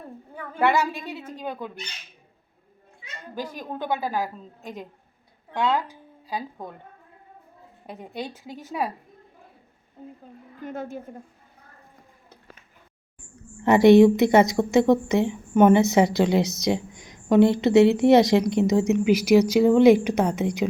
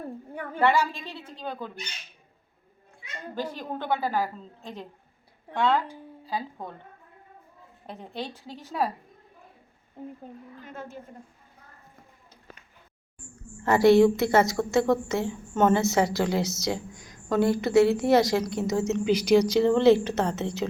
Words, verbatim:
দাঁড়া আমি দেখিয়ে দিচ্ছি কীভাবে করবি। বেশি উল্টো পাল্টা না এখন। এই যে কাট অ্যান্ড ফোল্ড, এই যে এইট লিখিস না। আর এই অবধি কাজ করতে করতে মনের স্যার চলে এসছে। উনি একটু দেরিতেই আসেন, কিন্তু ওই দিন বৃষ্টি হচ্ছিল বলে একটু তাড়াতাড়ি চলে